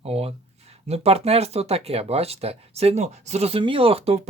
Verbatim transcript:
От. Ну, партнерство таке, бачите? Це, ну, зрозуміло, хто в